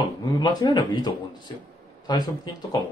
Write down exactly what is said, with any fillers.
間違いなくいいと思うんですよ。退職金とかも